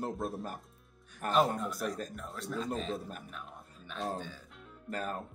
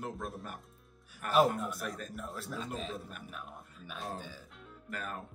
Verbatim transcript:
No Brother Malcolm. I, oh, I no, no, say that. no, it's There's not no that. Brother Malcolm. No, not um, that. Now,